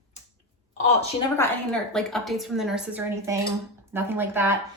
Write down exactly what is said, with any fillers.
all, she never got any like updates from the nurses or anything, nothing like that.